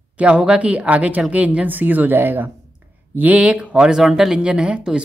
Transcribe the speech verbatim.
क्या होगा कि आगे चल के इंजन सीज हो जाएगा। ये एक हॉरिजॉन्टल इंजन है तो